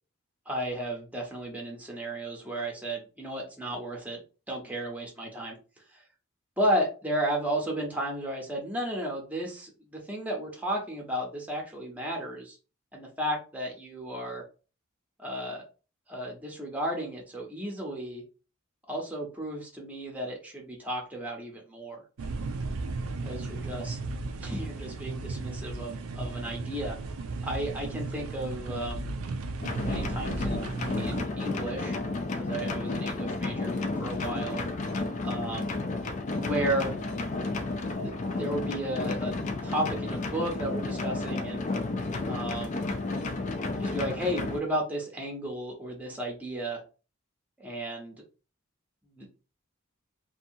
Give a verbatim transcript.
I have definitely been in scenarios where I said, "You know what? It's not worth it. Don't care to waste my time." But there have also been times where I said, "No, no, no. This the thing that we're talking about, this actually matters, and the fact that you are, uh, uh, disregarding it so easily also proves to me that it should be talked about even more." Because you're just you're just being dismissive of of an idea. I I can think of, um, many times in in English, 'cause I I was an English major for a while, um, where th there would be a a topic in a book that we're discussing and, um, you'd be like, "Hey, what about this angle or this idea?" And th